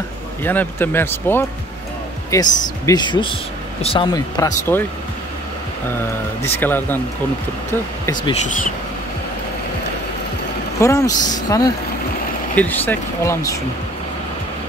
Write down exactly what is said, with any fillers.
Yana bitta Merc bor. S besh yuz. Bu самый простой diskalardan ko'rinib turibdi. S besh yuz. Ko'ramiz, qani kelishsak olamiz shuni.